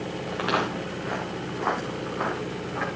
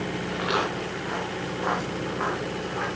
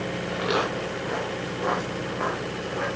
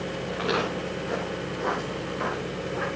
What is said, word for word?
(no speech)